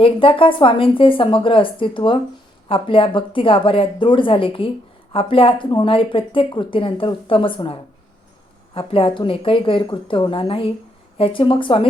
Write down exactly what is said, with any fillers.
एकदा का स्वामींचे समग्र अस्तित्व आपल्या भक्ती गाभाऱ्यात दृढ झाले की आपल्या हातून होणारी प्रत्येक कृतीनंतर उत्तमच होणार. आपल्या हातून एकही गैरकृत्य होणार नाही याची मग स्वामी